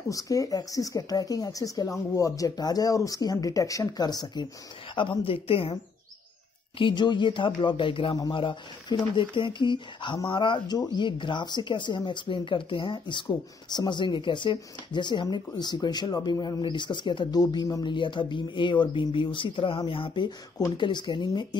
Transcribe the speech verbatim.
उसके एक्सिस के trekking axis के अलॉन्ग वो ऑब्जेक्ट आ जाए और उसकी हम डिटेक्शन कर सकें। अब हम देखते हैं कि जो ये था ब्लॉक डायग्राम हमारा। फिर हम देखते हैं कि हमारा जो ये ग्राफ से कैसे हम एक्सप्लेन करते हैं, इसको समझेंगे कैसे। जैसे हमने सीक्वेंशियल लॉजिक में हमने डिस्कस किया था, दो बीम हमने लिया था, बीम ए और बीम बी। उसी तरह हम यहाँ पे कॉनिकल स्कैनिंग में